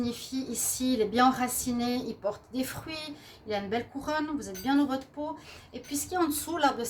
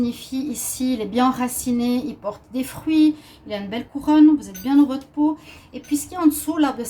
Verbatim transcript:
signifie ici, il est bien enraciné, il porte des fruits, il a une belle couronne, vous êtes bien dans votre peau. Et puis ce qui est en dessous, l'arbre de